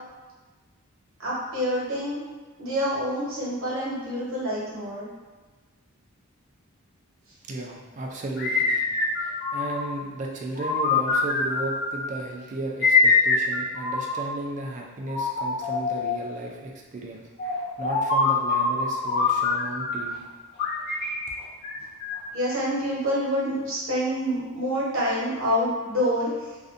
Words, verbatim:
appreciating their own simple and beautiful life more. Yeah, absolutely. And the children would also grow up with the healthier expectation, understanding the happiness comes from the real life experience, not from the glamorous world shown on T V. Yes, and people would spend more time outdoor